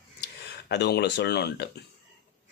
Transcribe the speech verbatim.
அது உங்களுக்கு சொல்லணுன்ட்டு.